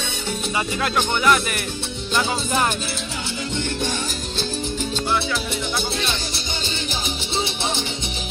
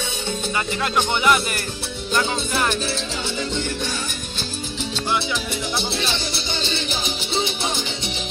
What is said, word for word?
La chica chocolate está con flan. Ahora sí, Angelita, está con flan.